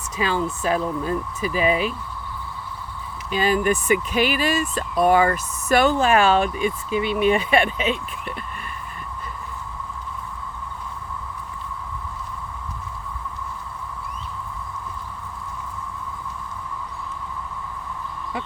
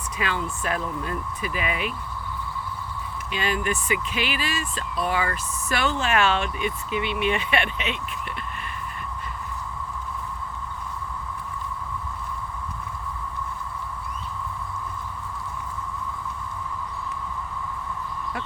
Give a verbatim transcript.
town settlement today, and the cicadas are so loud it's giving me a headache.